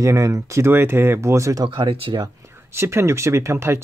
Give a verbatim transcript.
이제는 기도에 대해 무엇을 더 가르치랴. 시편 육십이 편 팔 절